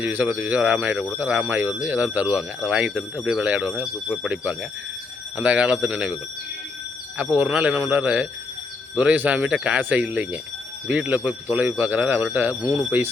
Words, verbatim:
விஷயம் பத்து விஷயம் ராமாயிட்ட கொடுத்தா ராமாயி வந்து எதாவது தருவாங்க. அதை வாங்கி தின்னுட்டு அப்படியே விளையாடுவாங்க, போய் படிப்பாங்க. அந்த காலத்து நினைவுகள். அப்போ ஒரு நாள் என்ன பண்ணுறாரு, துரைசாமிகிட்ட காசை இல்லைங்க. வீட்டில் போய் தொலைவி பார்க்குறாரு. அவர்கிட்ட மூணு பைசா